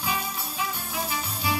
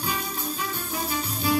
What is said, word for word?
(no speech)